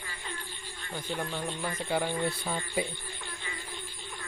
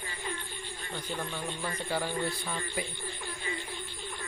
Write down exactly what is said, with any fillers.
masih lemah-lemah, sekarang wis sate.